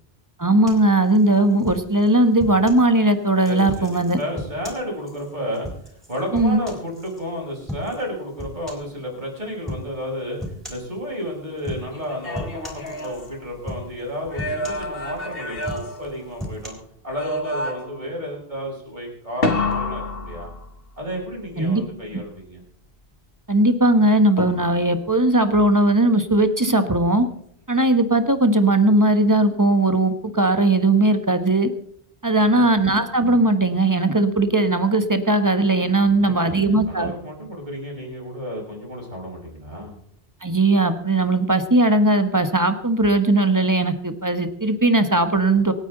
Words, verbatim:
ஆமாங்க. அதுவும் இந்த ஒரு சில இதெல்லாம் வந்து வட மாநிலத்தோடதெல்லாம் இருக்குங்க. அந்த இப்ப சாலட் குடுக்குறப்ப, வழக்கமான ம். ஃபுட்டுக்கும் அந்த சாலட் குடுக்குறப்ப வந்து சில பிரச்சனைகள் வந்து அதாவது இந்த சுவை வந்து நல்லா அந்த வழக்கமான ஃபுட்ட ஒப்பிடுறப்ப வந்து ஏதாவது ஒரு சின்ன சின்ன மாற்றங்கள் இருக்கும். உப்பு அதிகமா போயிடும். அல்லது வந்து அதுல வந்து வேற ஏதாவது சுவை, காரம் இருக்கு இல்லையா? அத எப்படி நீங்க கண்டிப் வந்து கையாளுவீங்க? கண்டிப்பாங்க. நம்ம நான் எப்போதும் சாப்பிடுற உணவு வந்து நம்ம சுவைச்சு சாப்பிடுவோம். ஆனா, இது பார்த்தா கொஞ்சம் மண்ணு மாரி தான் இருக்கும். ஒரு உப்பு, காரம் எதுவுமே இருக்காது. அது ஆனா ம். நான் சாப்பிட மாட்டேங்க. எனக்கு அது பிடிக்காது. நமக்கு செட் ஆகாதுல்ல. ஏன்னா வந்து நம்ம அதிகமா சாப் கணவருக்கு மட்டும் குடுக்குறீங்க. நீங்க கூட அத கொஞ்சம் கூட சாப்பிட மாட்டீங்களா? ஐய்யய்யோ! அப்படி நம்மளுக்கு பசி அடங்காதுப்பா. சாப்பிட்டும் பிரயோஜனம் இல்லைல்ல எனக்கு. இப்ப அது திருப்பி நான் சாப்பிடணும்னு தோ